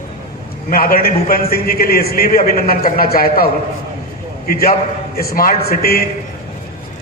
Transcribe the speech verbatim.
मैं आदरणीय भूपेंद्र सिंह जी के लिए इसलिए भी अभिनंदन करना चाहता हूं कि जब स्मार्ट सिटी